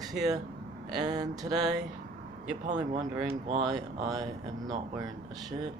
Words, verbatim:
Here, and today you're probably wondering why I am not wearing a shirt.